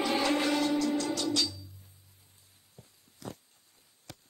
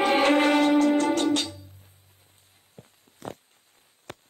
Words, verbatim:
(no speech)